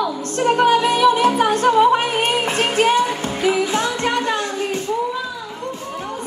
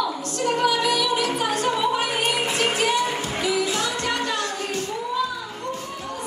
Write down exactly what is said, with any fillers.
是的，各位们，用点掌声，我们欢迎今天女方家长李福旺。